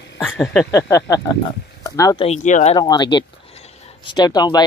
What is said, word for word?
No, thank you. I don't want to get stepped on by